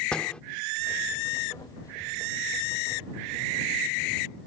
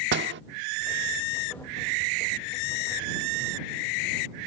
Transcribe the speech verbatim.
(no speech)